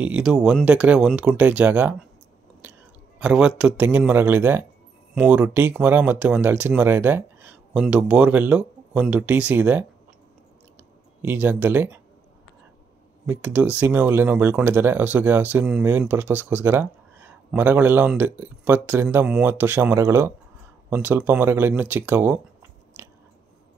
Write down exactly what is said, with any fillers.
ಇದು ಒಂದು ಎಕರೆ ಒಂದು ಕುಂಟೆ ಜಾಗ, ಅರವತ್ತು ತೆಂಗಿನ ಮರಗಳಿದೆ, ಮೂರು ಟೀಕ್ ಮರ ಮತ್ತು ಒಂದು ಹಲಸಿನ ಮರ ಇದೆ, ಒಂದು ಬೋರ್ವೆಲ್ಲು, ಒಂದು ಟಿ ಸಿ ಇದೆ ಈ ಜಾಗದಲ್ಲಿ. ಮಿಕ್ಕಿದ್ದು ಸೀಮೆ ಹುಲ್ಲೇನೋ ಬೆಳ್ಕೊಂಡಿದ್ದಾರೆ ಹಸುಗೆ, ಹಸುವಿನ ಮೇವಿನ ಪರ್ಪಸ್ಗೋಸ್ಕರ. ಮರಗಳೆಲ್ಲ ಒಂದು ಇಪ್ಪತ್ತರಿಂದ ಮೂವತ್ತು ವರ್ಷ ಮರಗಳು, ಒಂದು ಸ್ವಲ್ಪ ಮರಗಳು ಇನ್ನೂ ಚಿಕ್ಕವು.